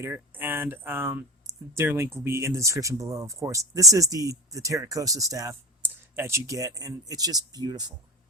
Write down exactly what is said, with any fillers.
and um, their link will be in the description below, of course. This is the, the Terracotta staff that you get, and it's just beautiful.